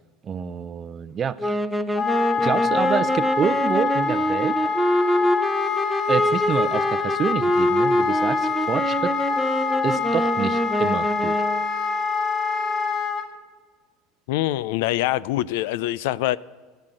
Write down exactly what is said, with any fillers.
Und ja. Glaubst du aber, es gibt irgendwo in der Welt jetzt nicht nur auf der persönlichen Ebene, wo du sagst, Fortschritt ist doch nicht immer gut? Hm, na ja, gut. äh, Also ich sag mal,